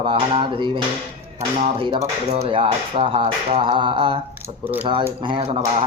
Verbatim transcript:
वाहनाद धीमहि तन्नो भैरवः प्रचोदयात् स्वाहा स्वाहा सत्पुरुषाय विद्महे तन्नो